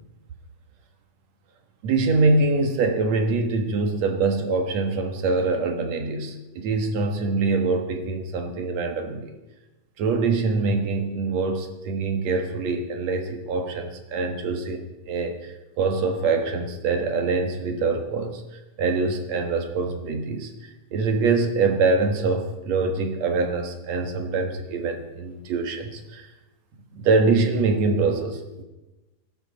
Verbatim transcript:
Decision making is the ability to choose the best option from several alternatives. It is not simply about picking something randomly. True decision making involves thinking carefully, analyzing options, and choosing a course of actions that aligns with our goals, values, and responsibilities. It requires a balance of logic, awareness, and sometimes even intuitions. The decision making process.